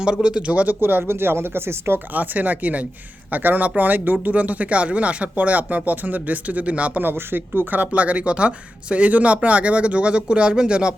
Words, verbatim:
নাম্বারগুলোতে যোগাযোগ করে আসবেন যে আমাদের কাছে স্টক আছে নাকি নাই, কারণ আপনারা অনেক দূর দূরান্ত থেকে আসবেন, আসার পরে আপনার পছন্দের ড্রেসটি যদি না পান অবশ্যই একটু খারাপ লাগারই কথা। সো এই জন্য আপনারা আগে আগে যোগাযোগ করে আসবেন যেন